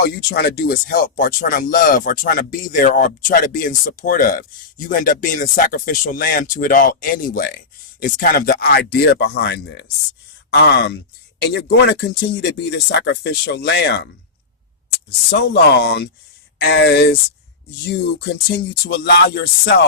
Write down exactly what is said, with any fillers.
you trying to do is help or trying to love or trying to be there or try to be in support of. You end up being the sacrificial lamb to it all anyway. It's kind of the idea behind this. Um, and you're going to continue to be the sacrificial lamb so long as you continue to allow yourself